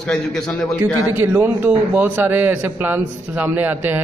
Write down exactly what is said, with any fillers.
उसका education level, क्योंकि देखिए लोन तो बहुत सारे ऐसे प्लान सामने आते हैं